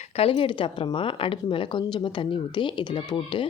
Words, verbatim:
கழுவி எடுத்த அப்புறமா அடுப்பு மேலே கொஞ்சமாக தண்ணி ஊற்றி இதில் போட்டு